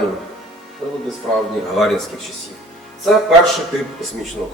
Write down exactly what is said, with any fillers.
прилади справді гагарінських часів. Це перший тип космічного